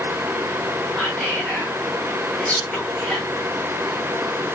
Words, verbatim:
manera de estudiar